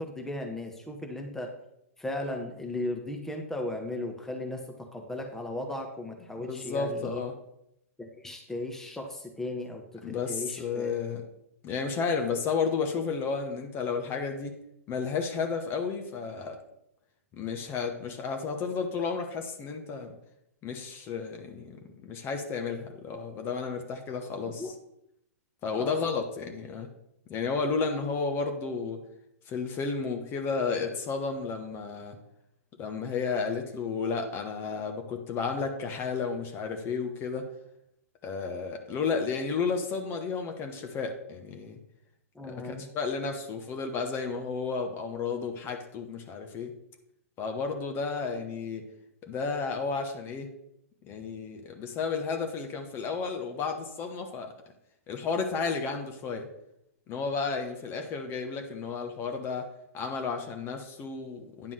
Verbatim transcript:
ترضي بيها الناس. شوف اللي انت فعلا اللي يرضيك انت واعمله، وخلي الناس تتقبلك على وضعك، وما تحاولش بالظبط يعني ايه اه. تعيش تعيش شخص تاني او تغ- بس تعيش في. آه، يعني مش عارف، بس انا برضه بشوف اللي هو ان انت لو الحاجة دي ملهاش هدف قوي، ف مش هت مش هت- هتفضل طول عمرك حاسس ان انت مش يعني مش عايز تعملها، اللي هو ما دام انا مرتاح كده خلاص. ف وده اه غلط يعني آه. يعني هو لولا ان هو برضه في الفيلم وكده اتصدم لما لما هي قالت له لا انا ب- كنت بعاملك كحالة ومش عارف ايه وكده. آه لولا يعني لولا الصدمة دي هو ما كانش فاق يعني. آه، ما كانش فاق لنفسه، وفضل بقى زي ما هو بأمراضه بحاجته بمش عارف ايه. فبرضه ده يعني ده هو عشان ايه؟ يعني بسبب الهدف اللي كان في الأول، وبعد الصدمة فالحوار اتعالج عنده شوية. ان هو بقى يعني في الآخر جايب لك ان هو الحوار ده عمله عشان نفسه.